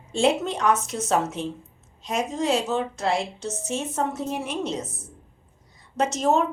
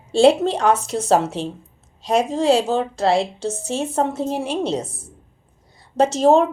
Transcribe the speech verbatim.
Let me ask you something. Have you ever tried to say something in English, but your